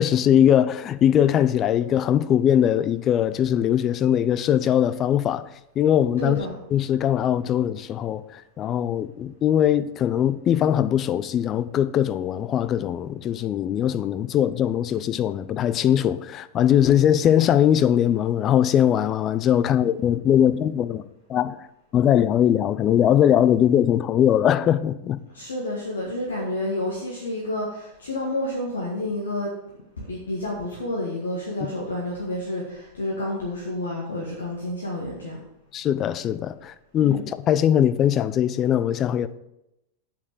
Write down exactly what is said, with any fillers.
实是一个一个看起来一个很普遍的一个就是留学生的一个社交的方法，因为我们当时是的，就是刚来澳洲的时候，然后因为可能地方很不熟悉，然后各各种文化，各种就是你你有什么能做的这种东西，其实我们不太清楚。完就是先先上英雄联盟，然后先玩玩完之后看到有个那个中国的玩家，然后再聊一聊，可能聊着聊着就变成朋友了。是的，是的，就是感觉游戏是一个去到陌生环境一个比比较不错的一个社交手段，就特别是就是刚读书啊，或者是刚进校园这样。是的，是的，嗯，非常开心和你分享这些，那我们下回有